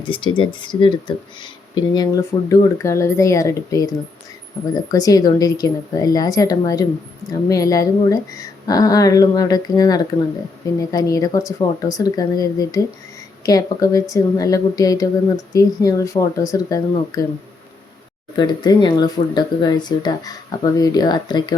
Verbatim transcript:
Adjust ചെയ്ത് adjust ചെയ്ത് എടുത്തു. പിന്നെ ഞങ്ങൾ ഫുഡ് കൊടുക്കാനുള്ളൊരു തയ്യാറെടുപ്പായിരുന്നു. അപ്പോൾ ഇതൊക്കെ ചെയ്തുകൊണ്ടിരിക്കുന്നു. അപ്പോൾ എല്ലാ ചേട്ടന്മാരും അമ്മയും എല്ലാവരും കൂടെ ആളിലും അവിടെയൊക്കെ ഇങ്ങനെ നടക്കുന്നുണ്ട്. പിന്നെ കനിയുടെ കുറച്ച് ഫോട്ടോസ് എടുക്കാമെന്ന് കരുതിയിട്ട് ക്യാപ്പൊക്കെ വെച്ച് നല്ല കുട്ടിയായിട്ടൊക്കെ നിർത്തി ഞങ്ങൾ ഫോട്ടോസ് എടുക്കാമെന്ന് നോക്കുകയാണ്. ഇപ്പോൾ എടുത്ത് ഞങ്ങൾ ഫുഡൊക്കെ കഴിച്ചു കേട്ടോ. അപ്പോൾ വീഡിയോ അത്രയ്ക്ക്